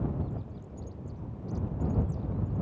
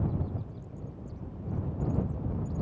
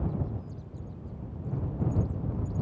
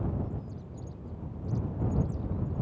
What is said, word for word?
(no speech)